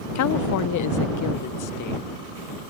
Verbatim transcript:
California is a gilded state.